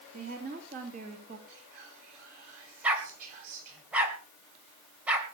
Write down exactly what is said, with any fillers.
They had no sound very cool.